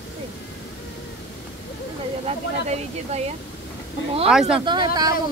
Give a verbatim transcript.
Lagi na tayo, Vijay, ba yan? Ayos na.